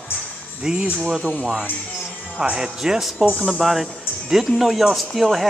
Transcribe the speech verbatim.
These were the ones. I had just spoken about it. Didn't know y'all still had